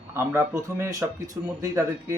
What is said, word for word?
আমরা প্রথমে সব কিছুর মধ্যেই তাদেরকে